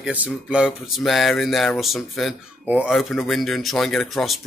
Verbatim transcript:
get some, blow up, put some air in there or something, or open a window and try and get a crossbreed.